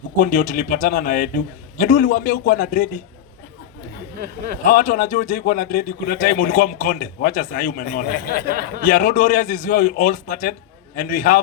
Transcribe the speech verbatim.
Huko ndio tulipatana na Edu. Edu uliwaambia huko ana dread. Hao watu wanajua je yuko ana dread, kuna time ulikuwa mkonde. Wacha sasa hii umenona. Yeah, Road Warriors is where we all started and we have